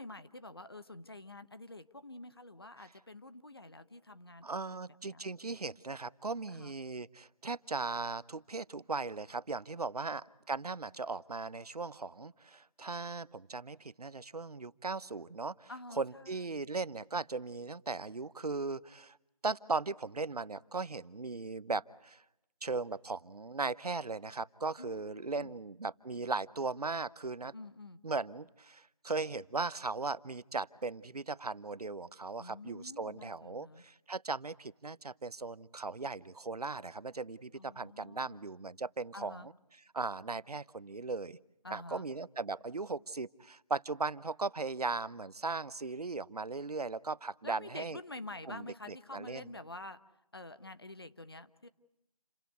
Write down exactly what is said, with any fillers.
ใหม่ ๆ ที่แบบว่า เออ สนใจงานอดิเรกพวกนี้ไหมคะ? หรือว่าอาจจะเป็นรุ่นผู้ใหญ่แล้วที่ทำงานอเอ่อ ดิเรกแบบเนี้ย? จริง ๆ ที่เห็นนะครับ ก็มอีะฮะ แทบจะทุกเพศทุกวัยเลยครับ อย่างที่บอกว่า Gundam อะจะออกมาในช่วงของ ถ้าผมจำไม่ผิดน่าจะช่วงยุค เก้าศูนย์ เนาะ อะฮะ คนใชที่่ เล่นเนี่ยก็อาจจะมีตั้งแต่อายุ คือ ตั้ง ตอนที่ผมเล่นมาเนี่ยก็เห็นมีแบบเชิงแบบของนายแพทย์เลยนะครับ ก็อคือเล่นืม แบบมีหลายตัวมาก คือนัด อืม ๆ เหมือนเคยเห็นว่า เขาอะมีจัดเป็นพิพิธภัณฑ์โมเดลของเขาออืะครับ อยู่โซม นแถว น่าสนนะ ถ้าจำไม่ผิดน่าจะเป็นโซนเขาใหญ่หรือโคราชอะครับ มันจะมีพิพิอ๋อ ธภัณฑ์ Gundam อยู่ เหมือนจะเป็นอะฮของ ะ อ่า นายแพทย์คนนี้เลย ออะา ฮก็ะ มีตั้งแต่แบบอายุ หกสิบ ปัจจุบันเขาก็พยายามเหมือนสร้างซีรีส์ออกมาเรื่อย ๆ แล้วก็ผลักดแล้วันมีใเดห็กรุ่นใหม่ ๆ บ้กลุ่มางไหมคะ? เด็ก ๆ มที่เข้าามาเล่น เล่นแบบว่า เอ่อ งานอดิเรกตัวเนี้ย ที่